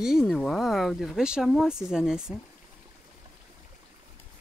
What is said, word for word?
Waouh, de vrais chamois ces ânesses. Hein.